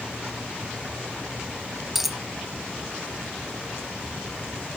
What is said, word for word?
(no speech)